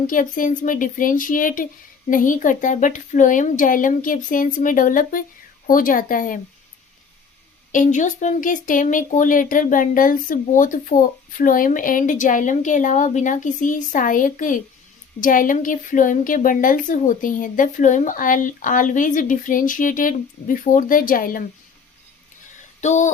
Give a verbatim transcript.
की एब्सेंस में डिफ्रेंशिएट नहीं करता, बट फ्लोएम जाइलम की एब्सेंस में डेवलप हो जाता है। एंजियोस्पर्म के स्टेम में collateral bundles both phloem and xylem के अलावा बिना किसी सहायक जाइलम के फ्लोएम के बंडल्स होते हैं। The phloem always differentiated before the xylem. तो